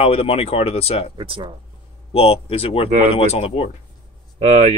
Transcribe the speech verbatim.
Probably the money card of the set. It's not. Well, is it worth the, more than what's the, on the board? Uh, yeah.